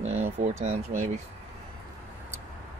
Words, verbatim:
No, four times maybe.